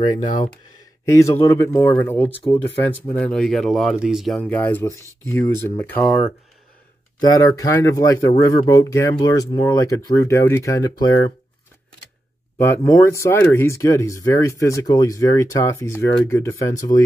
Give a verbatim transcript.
right now. He's a little bit more of an old school defenseman. I know you got a lot of these young guys with Hughes and Makar that are kind of like the riverboat gamblers, more like a Drew Doughty kind of player. But Moritz Seider, he's good. He's very physical. He's very tough. He's very good defensively.